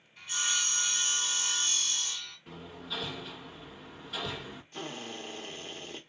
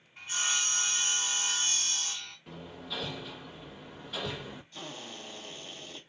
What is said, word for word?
(no speech)